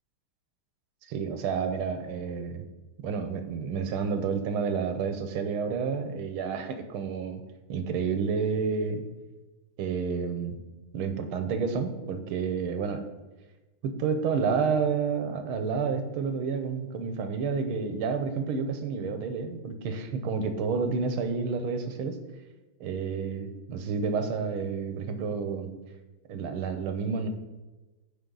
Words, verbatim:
Sí, o sea, mira, eh, bueno, me- mencionando todo el tema de las redes sociales ahora, eh, ya es como increíble eh, lo importante que son, porque, bueno, justo esto hablaba, hablaba de esto el otro día con, con mi familia, de que ya, por ejemplo, yo casi ni veo tele, porque como que todo lo tienes ahí en las redes sociales. Eh, no sé si te pasa, eh, por ejemplo, la- la- lo mismo.